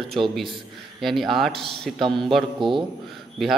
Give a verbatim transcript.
चौबीस यानी आठ सितंबर को बिहार